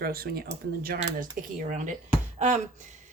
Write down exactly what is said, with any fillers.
gross when you open the jar and there's icky around it. Um,